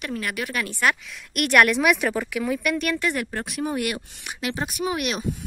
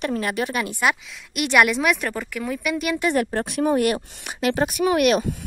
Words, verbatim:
terminar de organizar y ya les muestro, porque muy pendientes del próximo video, del próximo video.